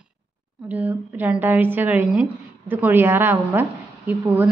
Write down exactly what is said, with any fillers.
ഒരു രണ്ടാഴ്ച കഴിഞ്ഞ് ഇത് കൊഴിയാറാകുമ്പോൾ ഈ പൂവ്